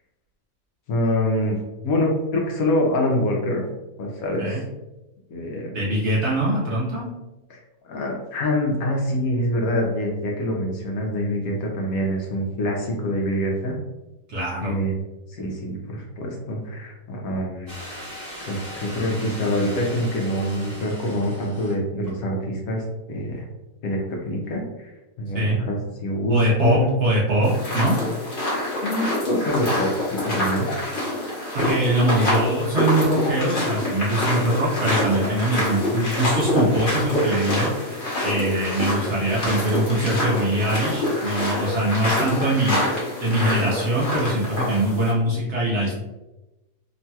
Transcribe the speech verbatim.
Am, bueno, creo que solo Alan Walker, pues, ¿sabes? Ok. Eh, De Vigueta, ¿no? De pronto. ah, ah, ah, sí, es verdad, ya, ya que lo mencionas, David Guetta también es un clásico de David Guetta. Claro. Eh, sí, sí, por supuesto. Am, ¿qué, qué otro artista? Ahorita como que no, no me estoy acordando tanto de, de los artistas eh, de electrónica. Eh, Sí. así, O de uf, pop, o de pop, ¿no? mm, puede ser de pop, sí, también. Porque, digamos, yo soy muy rockero, o sea, sí me gusta mucho el rock, pero también tengo mis gu- gustos culposos, lo que le digo. Eh, me gustaría de pronto ir a un concierto de Billie Eilish. No, o sea, no es tanto de mi, de mi generación, pero siento que tiene muy buena música y la disfruto